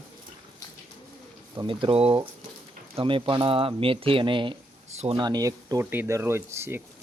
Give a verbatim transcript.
તો મિત્રો તમે પણ મેથી અને સોનાની એક ટોટી દરરોજ એક